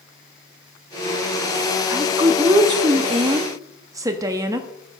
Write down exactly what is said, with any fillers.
"I've good news for you, Anne," said Diana.